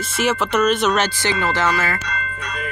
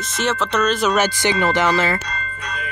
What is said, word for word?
See it, but there is a red signal down there.